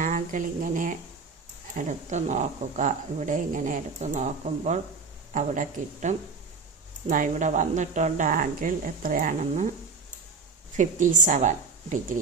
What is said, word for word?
Angle ഇങ്ങനെ എടുത്ത് നോക്കുക. ഇവിടെ ഇങ്ങനെ എടുത്ത് നോക്കുമ്പോൾ അവിടെ കിട്ടും. ഇവിടെ വന്നിട്ടുണ്ട് ആംഗിൾ എത്രയാണെന്ന്, ഫിഫ്റ്റി സെവൻ ഡിഗ്രി.